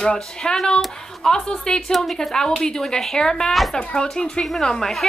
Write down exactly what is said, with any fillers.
Girl channel. Also stay tuned because I will be doing a hair mask, a protein treatment on my hair.